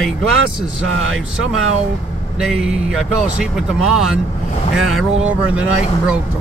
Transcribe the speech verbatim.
My glasses, uh, somehow they, I fell asleep with them on, and I rolled over in the night and broke them.